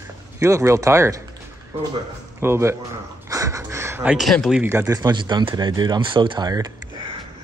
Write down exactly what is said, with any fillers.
You look real tired. A little bit. A little bit. Wow. I can't believe you got this much done today, dude. I'm so tired.